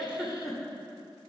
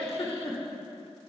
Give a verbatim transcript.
(no speech)